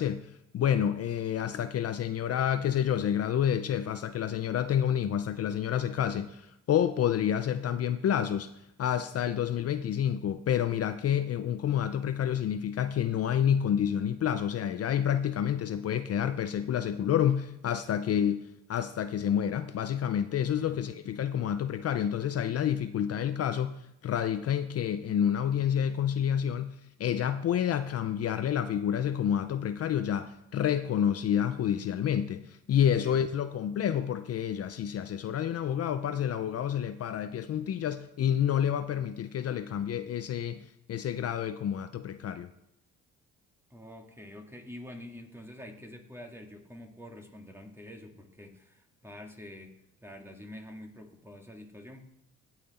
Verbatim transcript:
Bueno, eh, hasta que la señora, qué sé yo, se gradúe de chef, hasta que la señora tenga un hijo, hasta que la señora se case, o podría ser también plazos hasta el dos mil veinticinco, pero mira que eh, un comodato precario significa que no hay ni condición ni plazo, o sea, ella ahí prácticamente se puede quedar per secula seculorum hasta que, hasta que se muera, básicamente eso es lo que significa el comodato precario. Entonces ahí la dificultad del caso radica en que en una audiencia de conciliación ella pueda cambiarle la figura a ese comodato precario ya reconocida judicialmente. Y eso es lo complejo, porque ella, si se asesora de un abogado, parce, el abogado se le para de pies juntillas y no le va a permitir que ella le cambie ese, ese grado de comodato precario. Ok, ok. Y bueno, y entonces ahí qué se puede hacer, yo cómo puedo responder ante eso, porque parce, la verdad sí me deja muy preocupado esa situación,